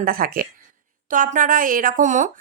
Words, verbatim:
ঠান্ডা থাকে। তো আপনারা এরকমও